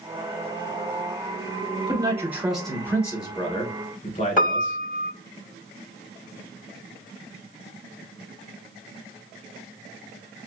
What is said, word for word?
"Put not your trust in princes, brother," replied Alice.